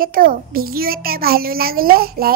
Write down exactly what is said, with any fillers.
তো ভিডিওটা ভালো লাগলে